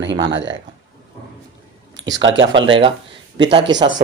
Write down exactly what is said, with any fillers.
नहीं माना जाएगा। इसका क्या फल रहेगा? पिता के साथ